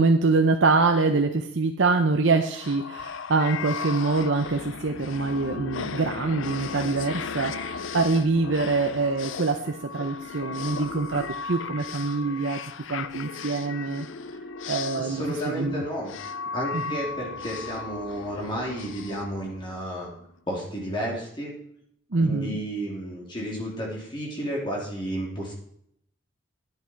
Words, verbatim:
Momento del Natale, delle festività, non riesci a in qualche modo, anche se siete ormai, mhmm, grandi, in età diversa, a rivivere, ehm, quella stessa tradizione. Non vi incontrate più come famiglia, tutti quanti insieme, ehm, in questo Assolutamente momento. no, Mh-mh. anche perché siamo ormai viviamo in posti diversi, Mh-mh. quindi, mhmm, ci risulta difficile, quasi imposs